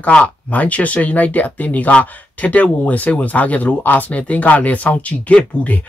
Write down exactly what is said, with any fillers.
က Manchester United အသင်းတွေကထက်တဲ့ဝင်ဝင်စိတ်ဝင်စားခဲ့တယ်လို့ Arsenal အသင်းကလည်းစောင့်ကြည့်ခဲ့ဘူးတယ်